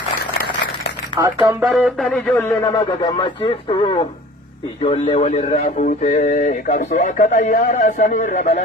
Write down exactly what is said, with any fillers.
akkam bareeddan ijoollee nama gaggammachiiftu ijoollee walirraa fuutee qabsoo akka xayyaaraa samiirra bala